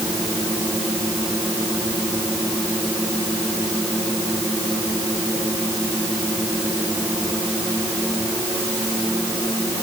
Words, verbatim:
(no speech)